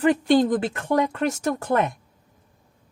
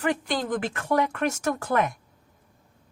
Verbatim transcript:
everything will be clear, crystal clear.